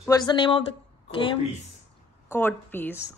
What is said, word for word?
What's the name of the game? Code Piece. Code Piece.